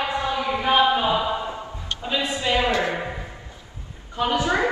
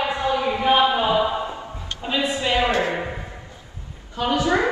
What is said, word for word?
I tell you, knock knock. I'm in the spare room. Connor's room?